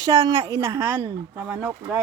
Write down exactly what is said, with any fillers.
Siya nga inahan sa manok, guys.